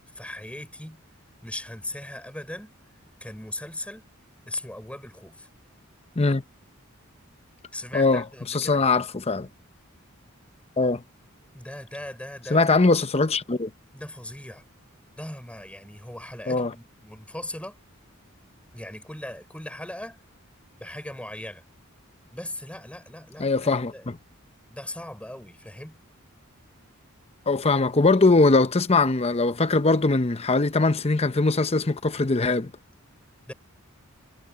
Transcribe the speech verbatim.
في حياتي مش هنساها ابدا، كان مسلسل اسمه ابواب الخوف. امم. سمعت اه، عنه قبل مسلسل انا كده؟ عارفه فعلا. اه، ده ده ده ده سمعت عنه بس ما اتفرجتش عليه. ده فظيع. ده ما يعني هو حلقاته اه. منفصلة، يعني كل كل حلقة بحاجة معينة. بس لا لا لا لا ايوه ده فاهمك. ده, ده صعب قوي، فاهم؟ او فاهمك، وبرضه لو تسمع عن، لو فاكر برضه من حوالي ثماني سنين كان في مسلسل اسمه كفر دلهاب.